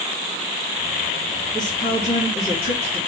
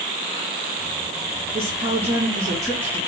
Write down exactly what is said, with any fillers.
This Caljan is a trickster.